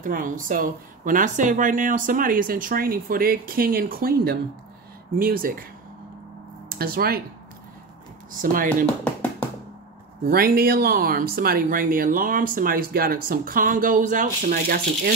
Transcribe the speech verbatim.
throne. So when I say right now, somebody is in training for their king and queendom music. That's right. Somebody didn't ring the alarm. Somebody rang the alarm. Somebody's got some congos out. Somebody got some